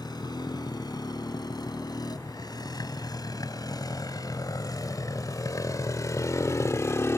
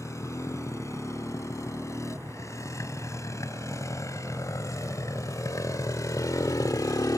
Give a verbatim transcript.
(no speech)